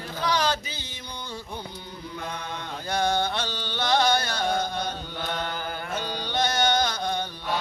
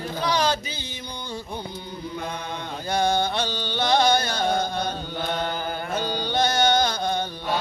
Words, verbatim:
خادم الأمة يا الله يا الله